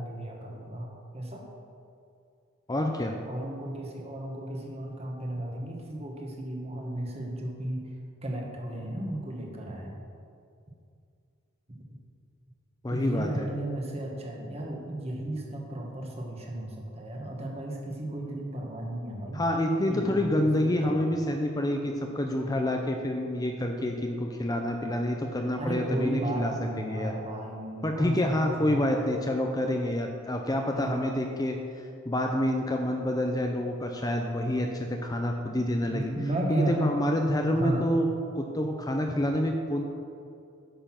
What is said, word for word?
दुनिया करूँगा, ऐसा? और क्या? और उनको किसी और उनको किसी और काम पे लगा देंगे कि वो किसी मोहल्ले से जो भी कनेक्ट हुए हैं उनको लेकर आए। वही बात है वैसे। अच्छा है यार, यही इसका प्रॉपर सॉल्यूशन हो सकता है यार, अदरवाइज किसी को इतनी परवाह नहीं है भाई। हाँ, इतनी तो थोड़ी गंदगी हमें भी सहनी पड़ेगी कि सबका जूठा ला के फिर ये करके कि इनको खिलाना पिलाना, ये तो करना अरे पड़ेगा तभी कोई इन्हें खिला बात नहीं सकेंगे यार। यार भाई, पर ठीक है, हाँ चलो कोई बात नहीं, चलो करेंगे यार। अब क्या पता हमें देख के बाद में इनका मन बदल जाए लोगों का, शायद वही अच्छे से खाना खुद ही देने लगे। मैं क्योंकि कह देखो हमारे धर्म में हाँ तो कुत्तों को खाना खिलाने में कोई